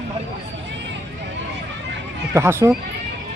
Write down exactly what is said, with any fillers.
একটু হাসো।